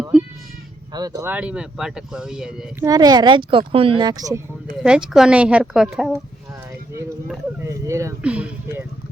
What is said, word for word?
હવે તો વાડીમાં પાટકવા વયા જાય. અરે રાજકો ખૂન નાખશે. રાજકો નહીં હરખો થાવ. હા જીરું જીરા ખૂન છે.